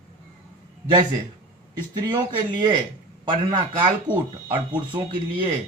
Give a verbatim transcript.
जैसे स्त्रियों के लिए पढ़ना कालकूट और पुरुषों के लिए